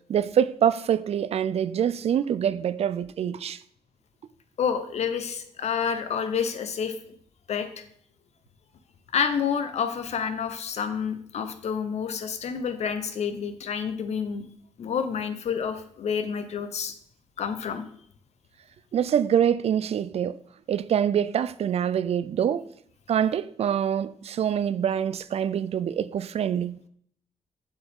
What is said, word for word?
They fit perfectly and they just seem to get better with age. Oh, Levis are always a safe bet. I'm more of a fan of some of the more sustainable brands lately, trying to be more mindful of where my clothes come from. That's a great initiative. It can be tough to navigate though, can't it? Uh, so many brands claiming to be eco friendly.